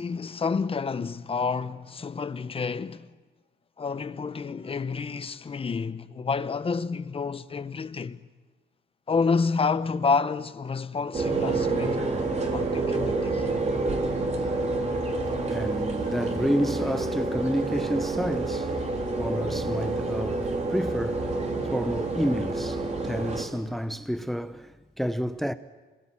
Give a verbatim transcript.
Some tenants are super detailed, uh, reporting every squeak, while others ignores everything. Owners have to balance responsiveness with practicality. And that brings us to communication styles. Owners might uh, prefer formal emails. Tenants sometimes prefer casual text.